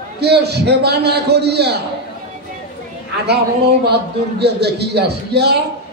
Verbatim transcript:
কে সেবা না করিয়া আধা বড় বা দুর্গে দেখিয়া আসিয়া